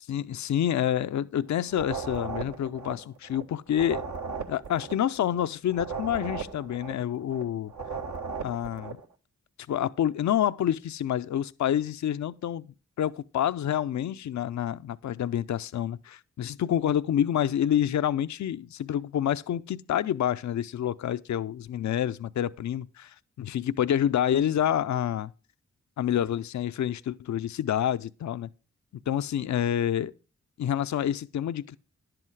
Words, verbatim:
Sim, sim, é, eu, eu tenho essa, essa mesma preocupação contigo, porque a- acho que não só os nossos filhos netos, como a gente também, né? O, o- a, tipo, a, poli- não a política em si, mas os países eles não estão preocupados realmente na, na, na parte da ambientação, né? Não sei se tu concorda comigo, mas eles geralmente se preocupam mais com o que está debaixo, né, desses locais, que é os minérios, matéria-prima, enfim, que pode ajudar eles a, a, a melhorar assim, a infraestrutura de cidades e tal, né? Então, assim, é, em relação a esse tema de